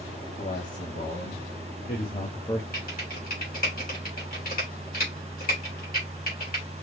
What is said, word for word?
Bless the ball. It is not the first.